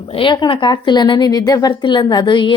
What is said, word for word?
ಯಾಕಣ ಆಗ್ತಿಲ್ಲ, ನನಗೆ ನಿದ್ದೆ ಬರ್ತಿಲ್ಲ ಅಂದ್ರೆ ಅದು